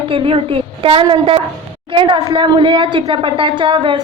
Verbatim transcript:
केली होती. त्यानंतर वीकेंड असल्यामुळे या चित्रपटाच्या